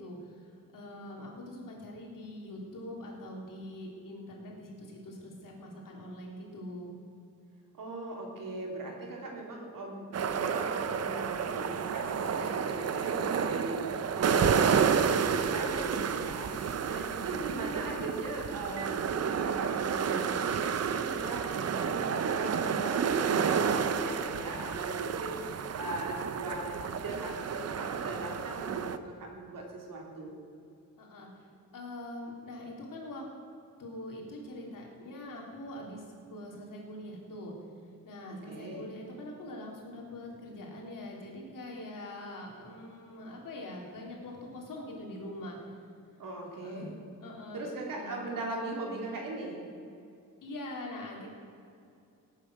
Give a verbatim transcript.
Tuh, eee, aku tuh suka cari di YouTube atau di internet di situs-situs resep masakan online gitu. Oh, oke. Berarti Kakak memang, mmm, lebih menyukai masakan Indonesia daripada masakan Thailand gitu ya. Nah, itu gimana akhirnya, eee, ketika Kakak menemukan resepnya dan Kakak mencoba resepnya gitu ya, atau mungkin, eee, sebuah sederha betapa sederhananya kalau Kakak membuat sesuatu? Heeh, mmm, nah itu kan waktu itu ceritanya aku habis ku selesai kuliah tuh. Nah, selesai Oke. kuliah itu kan aku nggak langsung dapet kerjaan ya, jadi kayak, mmm, apa ya, banyak waktu kosong gitu di rumah. Oh, Heeh oke. heeh, Terus Kakak, eee, mendalami hobi Kakak ini? Iya, nah akir